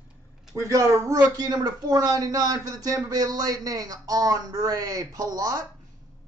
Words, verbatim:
We've got a rookie number to four ninety-nine for the Tampa Bay Lightning, Andre Palat.